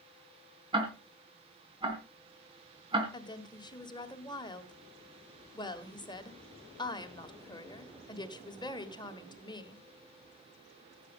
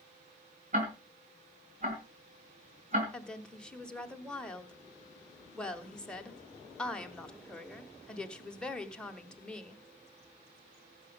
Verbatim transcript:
Evidently she was rather wild. Well, he said, I am not a courier, and yet she was very charming to me.